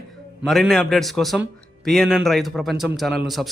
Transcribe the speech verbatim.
మరిన్ని అప్డేట్స్ కోసం పిఎన్ఎన్ రైతు ప్రపంచం ఛానల్ను సబ్స్క్రైబ్